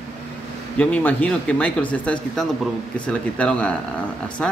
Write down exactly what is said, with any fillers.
Yo me imagino que Michael se está desquitando porque se la quitaron a, a, a Sara.